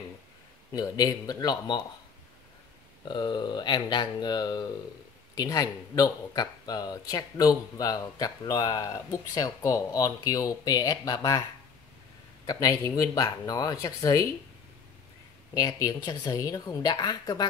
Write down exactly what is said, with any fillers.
nửa đêm vẫn lọ mọ. Ờ, em đang uh, tiến hành độ cặp uh, check dome vào cặp loa Buxelco Onkyo P S ba mươi ba. Cặp này thì nguyên bản nó chắc giấy, nghe tiếng chắc giấy nó không đã các bác.